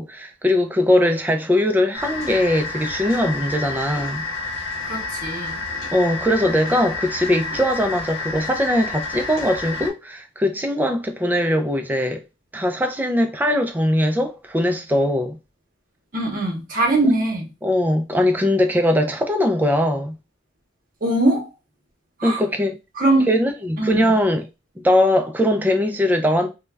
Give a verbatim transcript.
그리고 그거를 잘 조율을 하는 게 되게 중요한 문제잖아. 그렇지. 어, 그래서 내가 그 집에 입주하자마자 그거 사진을 다 찍어가지고 그 친구한테 보내려고 이제 다 사진을 파일로 정리해서 보냈어. 응, 응. 잘했네. 어, 아니, 근데 걔가 날 차단한 거야. 어? 그러니까 걔, 그럼, 걔는 응. 그냥 나, 그런 데미지를 나,